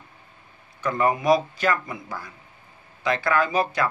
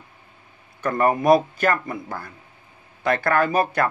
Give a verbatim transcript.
còn lòng một chắp mình bàn tại cài mốc chắp